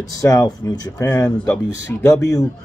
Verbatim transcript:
South, New Japan, W C W,